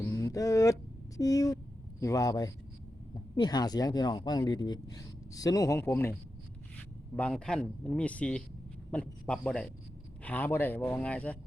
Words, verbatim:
เติร์ดชิวนี่ว่าไปมีหาเสียงพี่น้องฟังดีๆสนุกของผมนี่บางขั้นมันมีซีมันปรับบ่ได้หาบ่ได้ว่าง่ายซะ